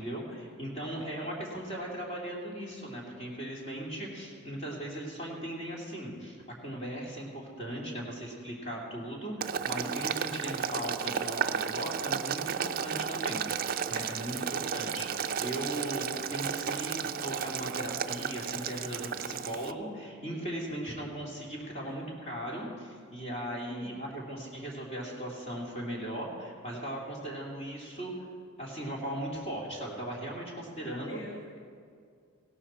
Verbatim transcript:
entendeu? Então é uma questão que você vai trabalhando nisso, né? Porque infelizmente muitas vezes eles só entendem assim. A conversa é importante, né? Você explicar tudo, mas se eles sentirem falta de algo é muito importante também, né? É muito importante. Eu pensei em colocar uma terapia, assim, que ajuda no psicólogo. Infelizmente não consegui porque estava muito caro. E aí eu consegui resolver a situação, foi melhor, mas eu estava considerando isso assim de uma forma muito forte, sabe? Eu estava realmente considerando.